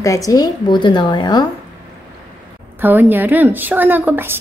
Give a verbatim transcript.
까지 모두 넣어요. 더운 여름 시원하고 맛있게